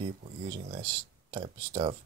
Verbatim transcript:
people using this type of stuff.